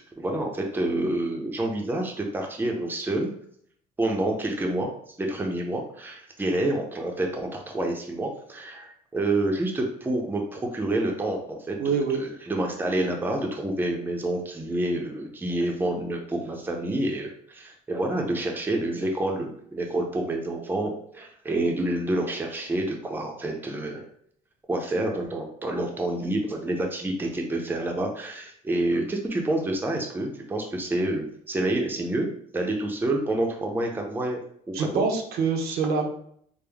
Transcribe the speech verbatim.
Voilà, en fait, heu, j'envisage de partir seul pendant quelques mois, les premiers mois, je dirais entre en fait entre trois et six mois, heu, juste pour me procurer le temps en fait Oui, de oui. de de m'installer là-bas, de trouver une maison qui est, heu, qui est bonne pour ma famille et heu et voilà, de chercher le l'école une école pour mes enfants et de de leur chercher de quoi en fait, heu, quoi faire dans dans dans leur temps libre, les activités qu'ils peuvent faire là-bas et heu, qu'est-ce que tu penses de ça? Est-ce que tu penses que c'est, heu, c'est meilleur c'est mieux d'aller tout seul pendant trois mois et quatre mois et ou Je quatre mois? pense que cela